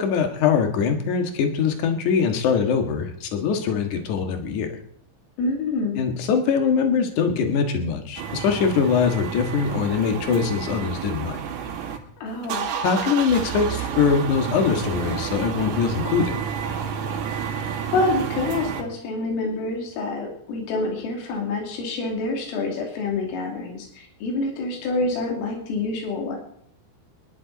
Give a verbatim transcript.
about how our grandparents came to this country and started over, so those stories get told every year. Mm. And some family members don't get mentioned much, especially if their lives were different or they made choices others didn't like. Oh. How can we make space for those other stories so everyone feels included? Well, you could ask those family members that we don't hear from much to share their stories at family gatherings, even if their stories aren't like the usual one.